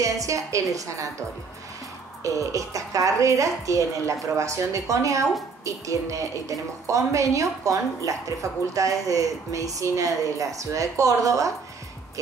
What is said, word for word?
en el sanatorio. Eh, estas carreras tienen la aprobación de CONEAU y, tiene, y tenemos convenio con las tres facultades de medicina de la ciudad de Córdoba,